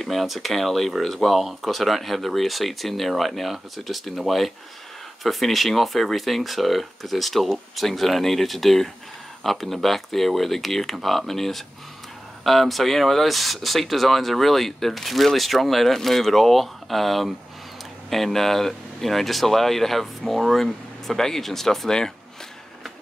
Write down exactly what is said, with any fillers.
mounts a cantilever as well. Of course I don't have the rear seats in there right now because they're just in the way for finishing off everything, so because there's still things that I needed to do up in the back there where the gear compartment is. Um, so you know, those seat designs are really, they're really strong. They don't move at all, um, and uh, you know, just allow you to have more room for baggage and stuff there.